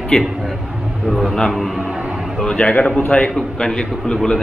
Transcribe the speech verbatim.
কে তো নাম তো জায়গাটা কোথায় একটু কাইন্ডলি একটু খুলে বলে দেন।